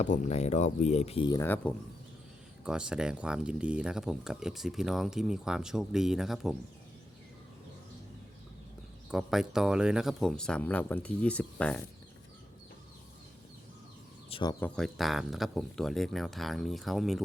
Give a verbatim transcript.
ครับผมในรอบ วี ไอ พี นะครับผมก็แสดงความยินดีนะครับผมกับ เอฟ ซี พี่น้องที่มีความโชคดีนะครับผมก็ไปต่อเลยนะครับผมสำหรับวันที่ยี่สิบแปดชอบก็ค่อยตามนะครับผมตัวเลขแนวทางมีเขามี